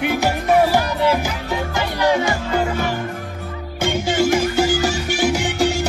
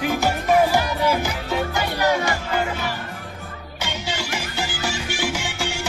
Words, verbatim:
(no speech)